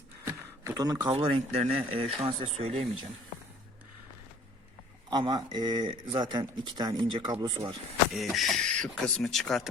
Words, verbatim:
Butonun kablo renklerini e, şu an size söyleyemeyeceğim. Ama e, zaten iki tane ince kablosu var. E, şu kısmı çıkartıp